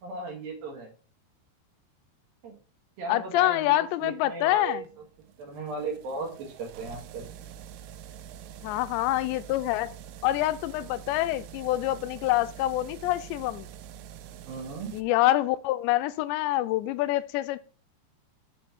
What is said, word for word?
हाँ ये तो है। क्या अच्छा बताएं, यार रील्स तुम्हें देखने पता है। वाले सब कुछ करने वाले बहुत कुछ करते हैं आजकल। हाँ हाँ ये तो है। और यार तुम्हें पता है कि वो जो अपनी क्लास का वो नहीं था शिवम। हम्म। यार वो मैंने सुना है वो भी बड़े अच्छे से